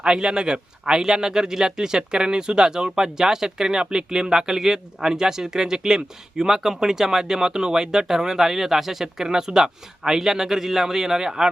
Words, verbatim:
अहिल्यानगर अहिल्यानगर जिल्ह्यातील शेतकऱ्यांनी सुद्धा जवळपास ज्या शेतकऱ्यांनी आपले क्लेम दाखल केले आणि ज्या शेतकऱ्यांचे क्लेम विमा कंपनीच्या माध्यमातून वैध ठरवण्यात आलेले आहेत अशा शेतकऱ्यांना सुद्धा अहिल्यानगर जिल्ह्यामध्ये येणारे आठ